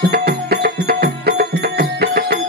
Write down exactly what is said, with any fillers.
(no speech)